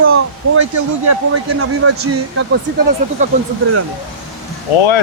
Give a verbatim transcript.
Повеќе луѓе, повеќе навивачи, како сите да се тука концентрирани. Ова е